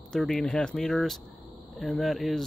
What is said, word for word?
thirty and a half meters, and that is